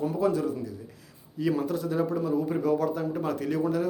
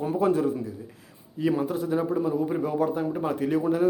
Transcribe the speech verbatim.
కుంభకోణం జరుగుతుంది. ఇది ఈ మంత్రం చదివినప్పుడు మన ఊపిరి బిగపడతాం కాబట్టి మనకు తెలియకుండానే